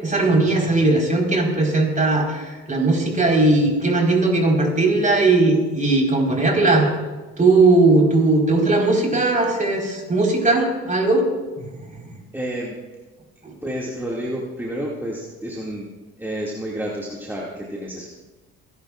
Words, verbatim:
esa armonía, esa vibración que nos presenta la música y qué más lindo que compartirla y, y componerla. ¿Tú, tú, ¿Te gusta la música? ¿Haces música? ¿Algo? Eh, pues Rodrigo, primero pues es, un, es muy grato escuchar que tienes